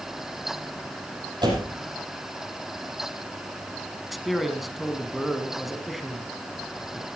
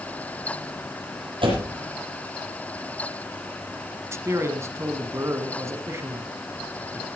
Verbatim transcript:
Experience told the bird of the fisherman.